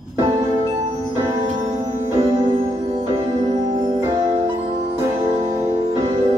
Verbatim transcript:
(no speech)